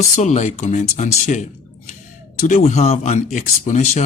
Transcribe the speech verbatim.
Also like, comment and share. Today we have an exponential